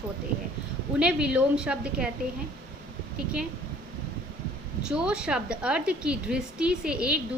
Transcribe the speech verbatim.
होते हैं, उन्हें विलोम शब्द कहते हैं। ठीक है, जो शब्द अर्थ की दृष्टि से एक